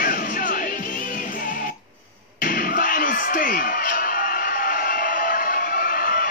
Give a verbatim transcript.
Final stage.